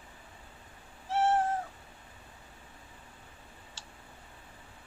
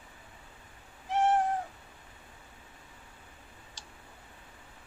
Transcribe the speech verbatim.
(no speech)